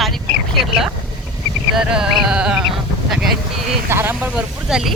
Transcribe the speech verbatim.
पाणी खूप शिरलं तर सगळ्यांची तारांबळ भरपूर झाली.